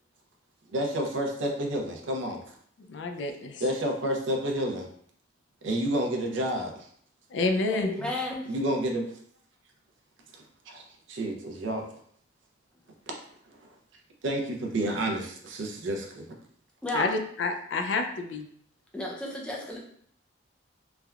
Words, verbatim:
That's your first step of healing. Come on. My goodness. That's your first step of healing. And you gonna get a job. Amen. Amen. You gonna get a... Jesus, y'all. Thank you for being honest, Sister Jessica. Well, I, just, I, I have to be. No, Sister Jessica...